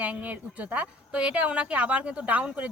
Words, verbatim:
ট্যাংয়ের উচ্চতা, তো এটা ওনাকে আবার কিন্তু ডাউন করে